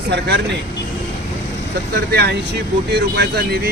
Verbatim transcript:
सरकारने सत्तर ते ऐंशी कोटी रुपयाचा निधी